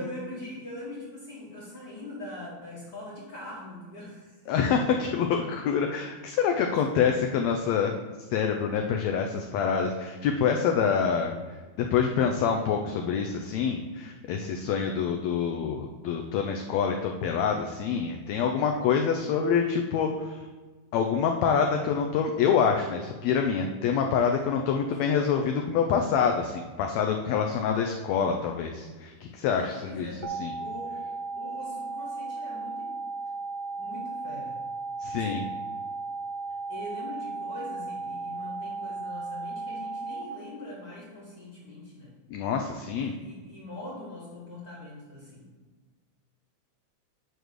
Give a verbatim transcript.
Eu lembro, de, eu lembro de, tipo assim, eu saindo da, da escola de carro, entendeu? Que loucura. O que será que acontece com o nosso cérebro, né, para gerar essas paradas? Tipo, essa da. Depois de pensar um pouco sobre isso, assim, esse sonho do, do, do tô na escola e tô pelado, assim, tem alguma coisa sobre, tipo, alguma parada que eu não tô. Eu acho, né? Isso é pira minha. Tem uma parada que eu não tô muito bem resolvido com o meu passado, assim. Passado relacionado à escola, talvez. O que, que você acha sobre isso, assim? O, o, o subconsciente, ele é muito, muito fera. Tipo Sim. assim, ele lembra de coisas e, e, e mantém coisas na nossa mente que a gente nem lembra mais conscientemente, né? Nossa, sim. E, e, e molda o nosso comportamento, assim.